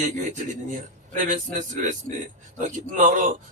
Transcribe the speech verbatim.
얘기해 드리느냐. 프레벤스는 스루베스니 너 기쁜 마음으로